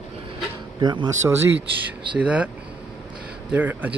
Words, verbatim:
Got my sausage. See that? There, I just